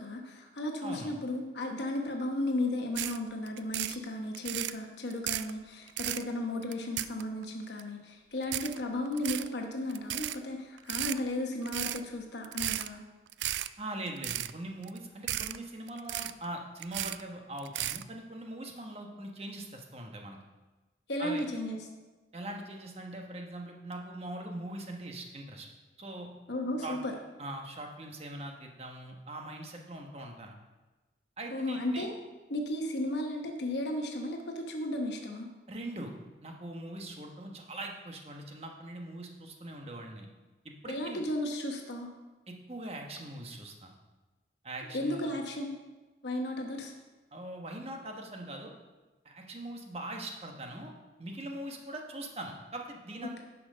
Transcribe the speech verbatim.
కదా! అలా చూసినప్పుడు ఆహ్, దాని ప్రభావం నీ మీద ఏమన్నా ఉంటుందా? అది మంచి కానీ, చెడు కా చెడు కానీ, లేకపోతే ఏదైనా మోటివేషన్‌కి సంబంధించింది కానీ, ఇలాంటి ప్రభావం నీ మీద పడుతుందంటావా? లేకపోతే ఆ! అంత లేదు సినిమా వరకే చూస్తా అని అంటావా? ఆ! లేదు లేదు. కొన్ని మూవీస్ అంటే కొన్ని సినిమాల్లో ఆ! సినిమా వరకే అవుతాము. కానీ కొన్ని మూవీస్ మనలో కొన్ని చేంజెస్ తెస్తూ ఉంటాయి మనకి. అవి ఎలాంటి చేంజెస్? ఎలాంటి చేంజెస్ అంటే ఫర్ ఎగ్జాంపుల్ ఇప్పుడు నాకు మామూలుగా మూవీస్ అంటే ఇష్ ఇంట్రెస్ట్. సో, ఓహో! Short super. ఆ! షార్ట్ ఫిల్మ్స్ ఏమైనా తీద్దాము ఆ మైండ్ సెట్‌లో ఉంటూ ఉంటాను. అయితే ఓహో! అంటే నేను నీకీ సినిమాలంటే తీయడం ఇష్టమా? లేకపోతే చూడడం ఇష్టమా? రెండు నాకు మూవీస్ చూడటం చాలా ఎక్కువ ఇష్టం అండి. చిన్నప్పటి నుండి మూవీస్ చూస్తూనే ఉండేవాడిని. ఇప్పటికి ఎలాంటి జోనర్స్ చూస్తావు? ఎక్కువగా యాక్షన్ మూవీస్ చూస్తాను. యాక్షను ఎందుకు యాక్షన్? Why not others? ఆహ్, వై నాట్ అదర్స్ అని కాదు. యాక్షన్ మూవీస్ బా ఇష్టపడతాను. మిగిలిన మూవీస్ కూడా చూస్తాను. కాకపోతే దీనంత ఓకే.